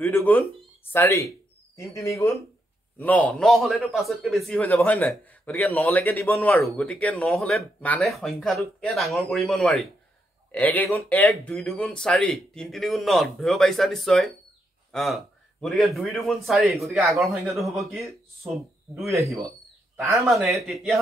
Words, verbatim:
দুই দুগুণ চাৰি তিন তিনি গুণ ন ন হলেতো পাঁচতকে বেছি হৈ যাব হয় নাই গতিকে ন লৈকে দিব নোৱাৰো গতিকে ন হলে মানে সংখ্যাটোকে ডাঙৰ কৰিব নোৱাৰি এক গুণ এক দুই দুগুণ চাৰি তিন তিনি গুণ ন ধৰিব পাইছা নিশ্চয় আ গতিকে দুই দুগুণ চাৰি গতিকে আগৰ সংখ্যাটো হ'ব কি দুই আহিব তাৰ মানে তেতিয়া